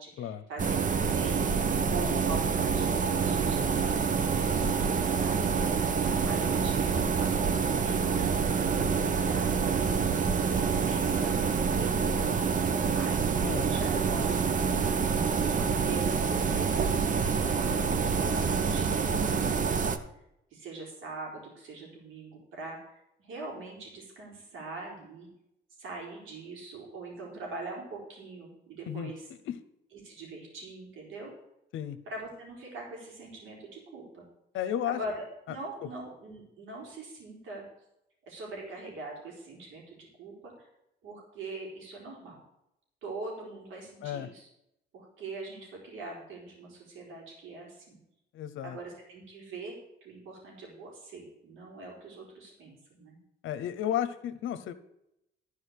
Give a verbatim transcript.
Claro. Faz muito importante a gente pensar nisso, faz sentido, faz todo sentido, né, pensar nessa nesse acidente aeronáutico, que seja sábado, que seja domingo, pra realmente descansar ali, sair disso, ou então trabalhar um pouquinho e depois ir se divertir, entendeu? Sim. Pra você não ficar com esse sentimento de culpa. É, eu acho Agora, ah, não desculpa. não n não se sinta, eh, sobrecarregado com esse sentimento de culpa, porque isso é normal. Todo mundo vai sentir É. isso, porque a gente foi criado dentro de uma sociedade que é assim. Exato. Agora você tem que ver que o importante é você, não é o que os outros pensam, né. É, e eu acho que não, você